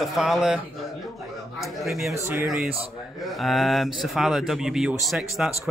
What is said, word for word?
Safala Premium Series, um, Safala W B zero six, that's quite